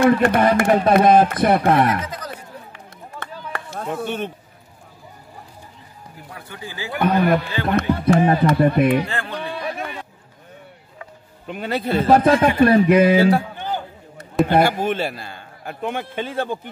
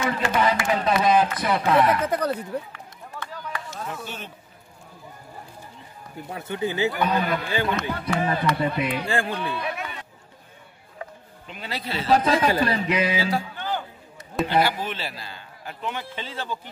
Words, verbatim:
उनके बाहर निकलता हुआ चौका। चलना चाहते थे नहीं खेले गेंद भूल है ना, तो मैं खेली जब